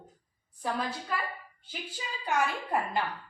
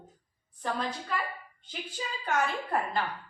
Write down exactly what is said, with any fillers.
समझकर शिक्षण कार्य करना।